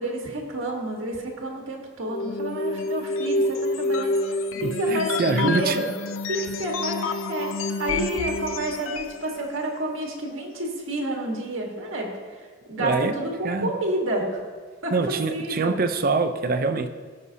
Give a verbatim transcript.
Eles reclamam, eles reclamam o tempo todo. Eu falo, mas meu filho, você tá trabalhando. O que você faz? Se ajude. O que você faz? É. Aí a conversa ali, tipo assim, o cara comia acho que vinte esfirras num dia. É, gasta Aí, tudo com cara... comida. Não, tinha, tinha um pessoal que era realmente